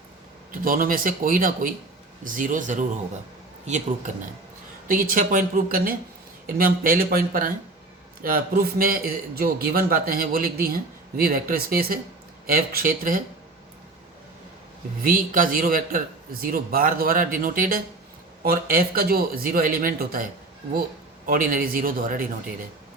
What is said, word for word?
तो दोनों में से कोई ना कोई ज़ीरो ज़रूर होगा, ये प्रूव करना है। तो ये छः पॉइंट प्रूव करने, इनमें हम पहले पॉइंट पर आएँ। प्रूफ में जो गिवन बातें हैं वो लिख दी हैं। वी वेक्टर स्पेस है, एफ क्षेत्र है, वी का ज़ीरो वेक्टर ज़ीरो बार द्वारा डिनोटेड है और एफ का जो ज़ीरो एलिमेंट होता है वो ऑर्डिनरी ज़ीरो द्वारा डिनोटेड है।